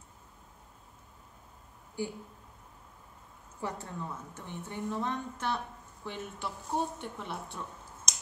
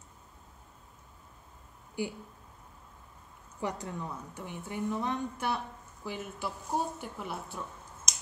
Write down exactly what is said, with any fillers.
e quattro e novanta, quindi tre e novanta quel top coat e quell'altro